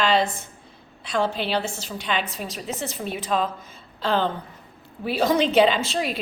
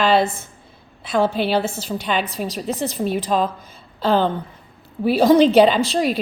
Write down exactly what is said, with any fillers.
As jalapeno, this is from Tag's Famous Fruit. This is from Utah. Um, we only get, I'm sure you can